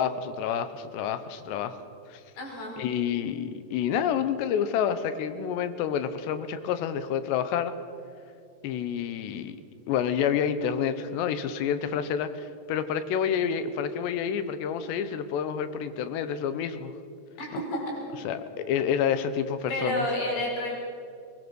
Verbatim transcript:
su trabajo, su trabajo, su trabajo. Ajá. Y, y nada, pues, nunca le gustaba hasta que en un momento, bueno, pasaron muchas cosas, dejó de trabajar y bueno, ya había internet, ¿no? Y su siguiente frase era, pero ¿para qué voy a ir? ¿Para qué voy a ir? ¿Para qué vamos a ir si lo podemos ver por internet? Es lo mismo. O sea, e- era ese tipo de Pero personas. era el